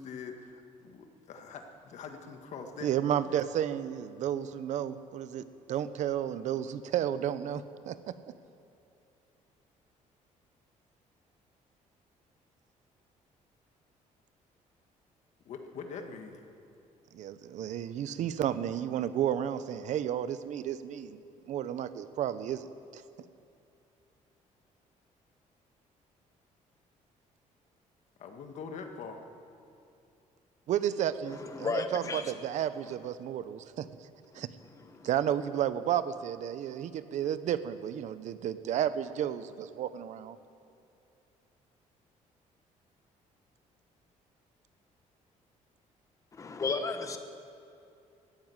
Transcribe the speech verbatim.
did, how you come across that? Yeah, remember that saying, those who know, what is it, don't tell, and those who tell don't know. what what that mean? I guess if you see something and you want to go around saying, hey y'all, this me, this me, more than likely it probably isn't. I wouldn't go that far. With exceptions, right. I'm talking about the, the average of us mortals. I know we could be like, well, Baba said that. Yeah, he could. It's different, but you know, the, the, the average Joes was walking around. Well, I understand.